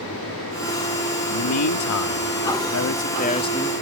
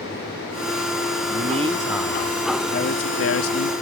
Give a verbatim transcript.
In the meantime, parents embarrassment